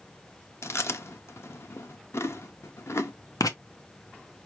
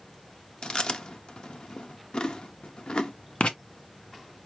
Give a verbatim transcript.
(no speech)